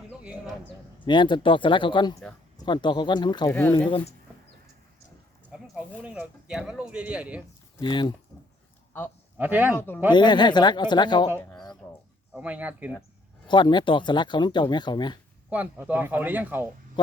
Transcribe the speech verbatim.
เนี่ยจะตอกสลักเขาก่อนก่อนตอกเขาก่อนให้มันเข่าหูหนึ่งก่อนถ้ามันเข่าหูหนึ่งเราแกนมันลงเรื่อยๆดิเนี่ยเอาเอาเทียนนี่ให้สลักเอาสลักเขาเอาไม่งัดขึ้นก้อนแม่ตอกสลักเขาน้ำเจ้าแม่เขาแม่ก้อนตอกเขาเลยยังเขา